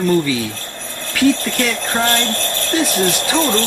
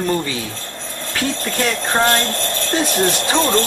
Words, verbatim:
movie. Pete the Cat cried, "This is total